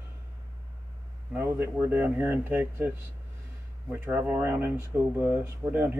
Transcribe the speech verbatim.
know that we're down here in Texas. We travel around in the school bus. We're down here